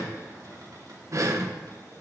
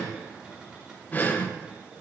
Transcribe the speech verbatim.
(no speech)